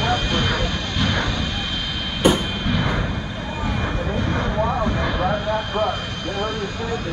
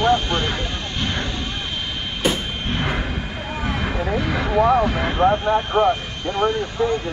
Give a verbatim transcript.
Wild, riding that truck, getting ready to stage it.